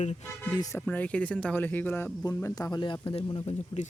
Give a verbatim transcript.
বীজ আপনারা রেখে দিয়েছেন তাহলে সেইগুলো বুনবেন, তাহলে আপনাদের মনে করেন যে ফুটি